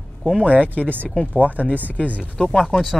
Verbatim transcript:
como é que ele se comporta nesse quesito. Estou com o ar-condicionado